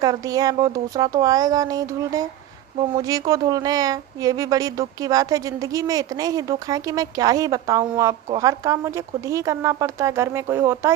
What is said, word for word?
कर दिए हैं, वो दूसरा तो आएगा नहीं धुलने, वो मुझी को धुलने हैं। ये भी बड़ी दुख की बात है। ज़िंदगी में इतने ही दुख हैं कि मैं क्या ही बताऊँ आपको। हर काम मुझे खुद ही करना पड़ता है, घर में कोई होता